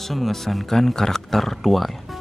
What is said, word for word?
mengesankan karakter tua ya.